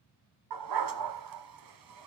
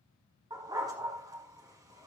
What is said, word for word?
(no speech)